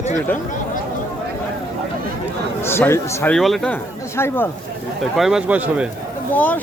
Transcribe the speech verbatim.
এটা সাইওয়াল, এটা সাইওয়াল। কয় মাস বয়স হবে?